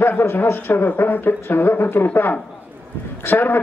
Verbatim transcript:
διάφορες ενώσεις ξενοδόχων κλπ. Ξέρουμε